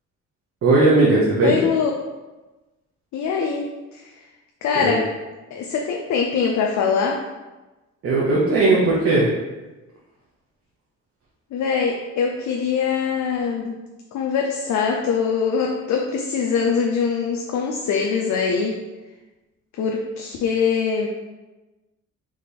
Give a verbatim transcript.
Oi, amiga, tudo Oi, bem? Lu. E aí? Cara, Eu, você tem um tempinho pra falar? eu, eu tenho, por quê? Véi, eu queria conversar, tô, tô precisando de uns conselhos aí, porque